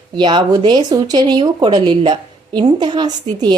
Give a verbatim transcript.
ಯಾವುದೇ ಸೂಚನೆಯೂ ಕೊಡಲಿಲ್ಲ. ಇಂತಹ ಸ್ಥಿತಿಯಲ್ಲಿ